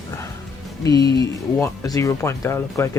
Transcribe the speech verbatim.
the zero pointer look like